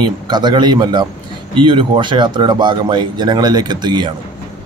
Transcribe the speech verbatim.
കഥകളിയുമെല്ലാം ഈ ഒരു ഘോഷയാത്രയുടെ ഭാഗമായി ജനങ്ങളിലേക്ക് എത്തുകയാണ്.